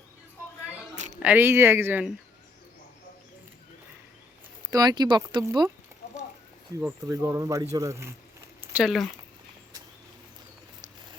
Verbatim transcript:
আর এই যে একজন, তোমার কি বক্তব্য? কি বক্তব্য? গরমে বাড়ি চলে আসুন। চলো।